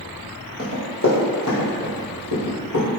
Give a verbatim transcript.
(no speech)